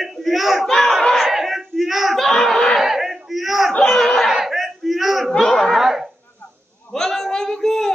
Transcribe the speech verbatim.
Go ahead.